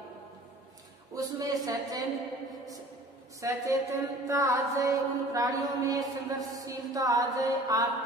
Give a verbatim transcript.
उसमें सचेतनता आ जाए, उन प्राणियों में संघर्षशीलता आ जाए,